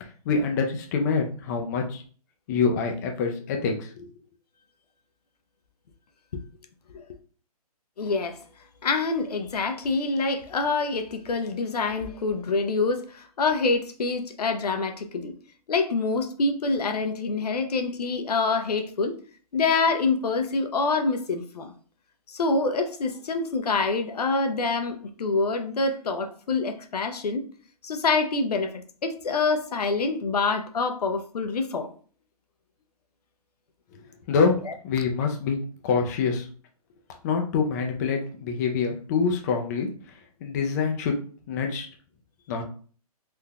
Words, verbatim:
We underestimate how much U I affects ethics. Yes, and exactly like uh, ethical design could reduce uh, hate speech uh, dramatically. Like most people aren't inherently uh, hateful, they are impulsive or misinformed. So, if systems guide uh, them toward the thoughtful expression, society benefits. It's a silent but a powerful reform. Though we must be cautious not to manipulate behavior too strongly. Design should nudge, not